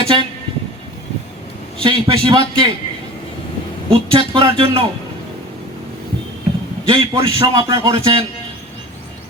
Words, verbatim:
সেই পেশিবাদকে উচ্ছেদ করার জন্য যেই পরিশ্রম আপনারা করেছেন